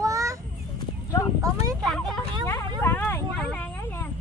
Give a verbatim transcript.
Con biết làm cái kéo nha các bạn ơi, nhớ nè, nhớ nè.